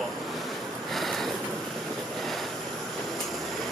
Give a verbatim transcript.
(no speech)